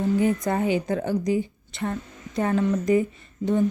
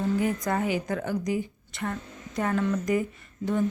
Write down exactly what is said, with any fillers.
घ्यायचा आहे. तर अगदी छान त्यामध्ये दोन